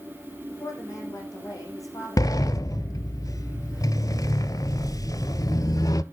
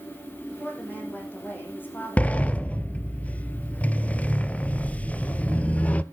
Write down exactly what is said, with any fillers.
Before the man went away, his father